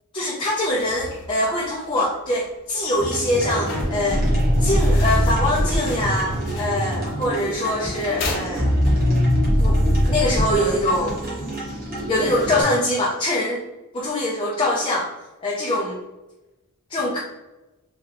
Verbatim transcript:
就是他这个人，呃，会通过对，既有一些像呃镜啊、反光镜呀，呃，或者说是呃，那个时候有那种有那种照相机嘛，趁人不注意的时候照相，呃，这种这种